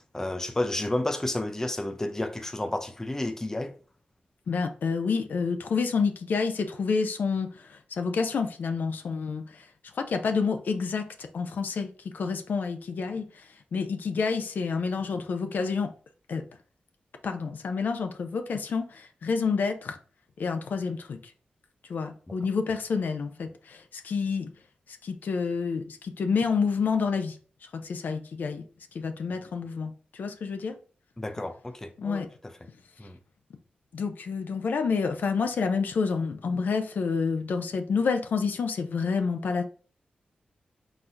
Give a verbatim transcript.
Euh, je sais pas, je sais même pas ce que ça veut dire. Ça veut peut-être dire quelque chose en particulier, Ikigai? Ben euh, oui, euh, trouver son ikigai, c'est trouver son sa vocation finalement. Son, je crois qu'il n'y a pas de mot exact en français qui correspond à ikigai, mais ikigai c'est un mélange entre vocation, euh, pardon, c'est un mélange entre vocation, raison d'être et un troisième truc. Tu vois, au niveau personnel en fait, ce qui ce qui te ce qui te met en mouvement dans la vie. Je crois que c'est ça ikigai, ce qui va te mettre en mouvement. Tu vois ce que je veux dire? D'accord, ok, ouais, ouais, Ouais. tout à fait. Hmm. Donc, euh, donc voilà, mais euh, enfin moi c'est la même chose. En, en bref, euh, dans cette nouvelle transition, c'est vraiment pas la